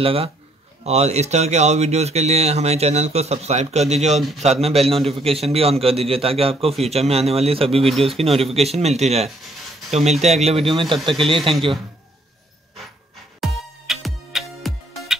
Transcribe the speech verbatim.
लगा और इस तरह के और वीडियोस के लिए हमारे चैनल को सब्सक्राइब कर दीजिए और साथ में बेल नोटिफिकेशन भी ऑन कर दीजिए ताकि आपको फ्यूचर में आने वाली सभी वीडियोस की नोटिफिकेशन मिलती जाए। तो मिलते हैं अगले वीडियो में, तब तक के लिए थैंक यू।